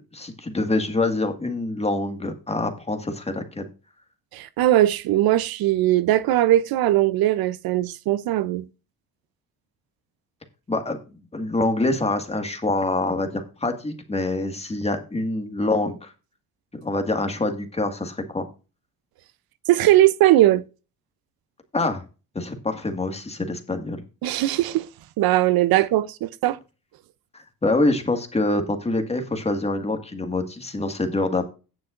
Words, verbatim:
Si tu devais choisir une langue à apprendre, ça serait laquelle? Ah ouais, je suis- moi je suis d'accord avec toi, l'anglais reste indispensable. Bah, euh, l'anglais, ça reste un choix, on va dire, pratique, mais s'il y a une langue, on va dire un choix du cœur, ça serait quoi? Ce serait l'espagnol. Ah, ben c'est parfait, moi aussi, c'est l'espagnol. Bah, on est d'accord sur ça. Bah oui, je pense que dans tous les cas, il faut choisir une langue qui nous motive, sinon c'est dur d'apprendre.